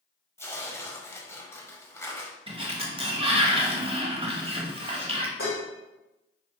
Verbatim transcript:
(no speech)